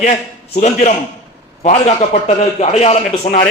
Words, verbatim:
சுதந்திரம் பாதுகாக்கப்பட்டதற்கு அடையாளம் என்று சொன்னாரே